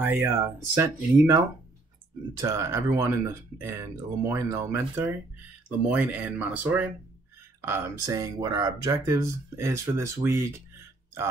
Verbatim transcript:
I uh, sent an email to everyone in the in Lemoyne Elementary, Lemoyne and Montessori, um, saying what our objectives is for this week,